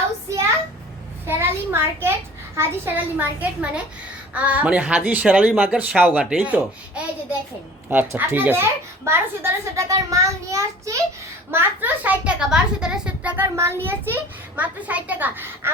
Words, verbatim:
Gausia Sherali market, হাজি Sherali market মানে মানে হাজি Sherali market শাওঘাট, এই তো? এই যে দেখেন। আচ্ছা ঠিক আছে। বারোশো তেরোশো টাকার মাল নিয়ে আসছি মাত্র ষাট টাকা, বারোশো তেরোশো টাকার মাল নিয়ে আসছি মাত্র ষাট টাকা।